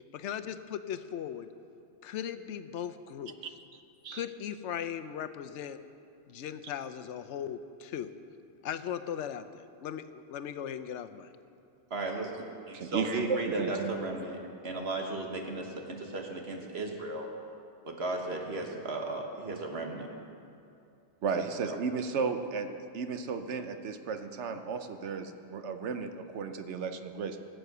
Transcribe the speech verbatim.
But can I just put this forward? Could it be both groups? Could Ephraim represent Gentiles as a whole too? I just want to throw that out there. Let me let me go ahead and get off mic. All right, listen. So we agree that that's the remnant, and Elijah was making this intercession against Israel, but God said he has uh, he has a remnant. Right. He says even so, and even so, then at this present time, also there is a remnant according to the election of grace.